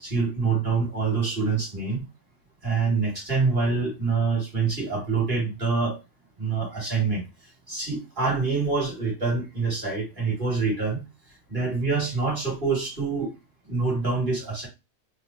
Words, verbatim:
She note down all those students' name, and next time while uh, when she uploaded the uh, assignment, see our name was written in the side, and it was written that we are not supposed to note down this assignment.